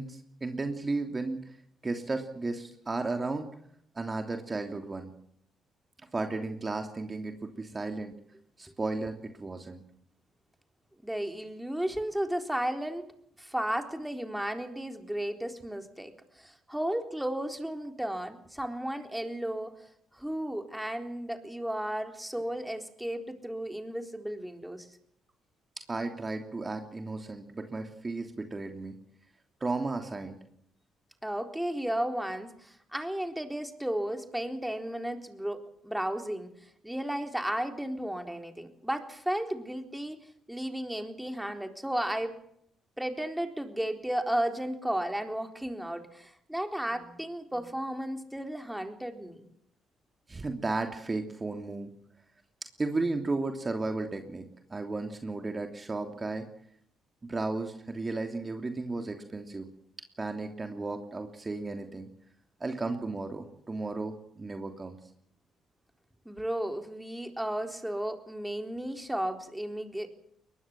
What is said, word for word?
intensely when guests are, guests are around. Another childhood one. Farted in class thinking it would be silent. Spoiler, it wasn't. The illusions of the silent fast in the humanity's greatest mistake. Whole classroom turn, someone yellow, who and your soul escaped through invisible windows. I tried to act innocent, but my face betrayed me. Trauma assigned. Okay, here once I entered a store, spent ten minutes bro- browsing, realized I didn't want anything, but felt guilty leaving empty handed. So I pretended to get a urgent call and walking out. That acting performance still haunted me. That fake phone move. Every introvert survival technique. I once nodded at shop guy, browsed, realizing everything was expensive, panicked and walked out saying anything. I'll come tomorrow. Tomorrow never comes. Bro, we are so many shops immig-